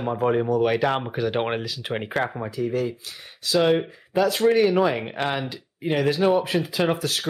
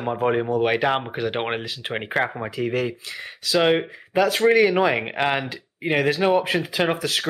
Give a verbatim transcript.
my volume all the way down because I don't want to listen to any crap on my T V. So that's really annoying. And, you know, there's no option to turn off the screen.